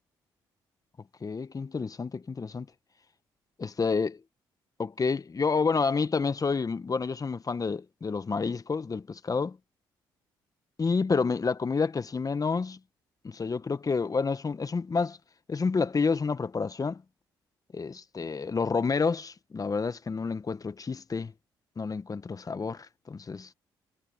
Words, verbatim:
Ok, qué interesante, qué interesante. Este, ok, yo, bueno, a mí también soy, bueno, yo soy muy fan de, de los mariscos, del pescado. Y, pero me- la comida que sí menos, o sea, yo creo que, bueno, es un, es un más, es un platillo, es una preparación. Este, los romeros, la verdad es que no le encuentro chiste, no le encuentro sabor. Entonces.